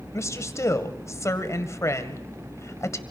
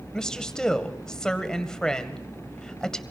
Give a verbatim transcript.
Mister Still, sir and friend, at